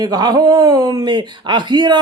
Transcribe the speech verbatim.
गाहों में आखिर